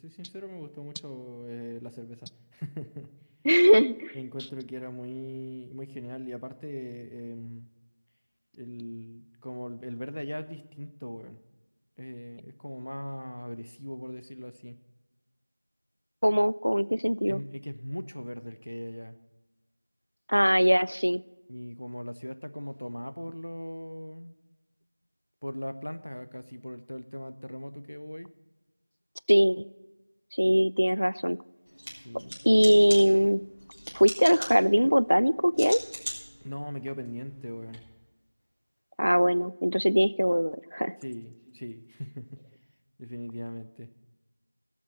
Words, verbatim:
soy sincero, me gustó mucho eh, la cerveza. Encuentro que era muy, muy genial y aparte eh, el, como el verde allá es distinto, weón. Eh, es como más agresivo, por decirlo así. ¿Cómo? ¿Cómo? ¿En qué sentido? Es, es que es mucho verde el que hay allá. Ah, ya, sí. Y como la ciudad está como tomada por los por las plantas, casi por el, todo el tema del terremoto que hubo ahí. Sí, sí, tienes razón. Sí. ¿Y fuiste al jardín botánico que hay? No, me quedo pendiente, weón. Ah, bueno, entonces tienes que volver. Sí, sí, definitivamente.